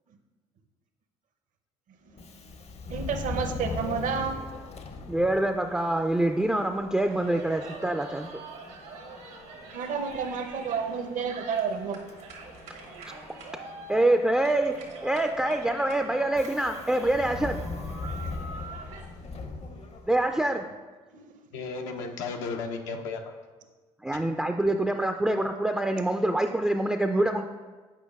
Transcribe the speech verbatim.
ಎಂತ ಸಮಸ್ಯೆ ಪ್ರಮೋದ? ಹೇಳ್ಬೇಕಕ್ಕ, ಇಲ್ಲಿ ಡೀನ್ ಅವ್ರ ಅಮ್ಮನ ಕೇಕ್ ಬಂದ್ರೆ ಈ ಕಡೆ ಸಿಗ್ತಾ ಇಲ್ಲ ಚಾನ್ಸು. ಏ ಏ ಕೈ ಎಲ್ಲ ಏ ಬೈಯಲೇ ಡೀನಾ, ಏ ಬೈಯಲೇ ಆಶರ್, ಏ ಆಶರ್ ನಿಮ್ಮ ತಾಯಿದು ಬಿಡ ನಿಂಗೆ ಬೈಯಲ್ಲ. ಯಾ ನಿನ್ ತಾಯಿ ತುಳಿಗೆ ತುಳಿಯ ಮಾಡ ತುಳಿಯ ಕೊಡ್ರ ತುಳಿಯ ಬಾರೆ ನಿಮ್ಮ ಮಮ್ಮದಲ್ಲಿ ವಾಯ್ಸ್ ಕೊಡ್ತೀರಿ ಮಮ್ಮನೆ ಕೈ ಬಿಡಕೊಂಡು